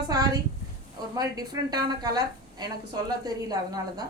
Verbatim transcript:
Sorry ஒரு மாதிரி டிஃப்ரெண்ட்டான கலர் எனக்கு சொல்ல தெரியல, அதனால தான்.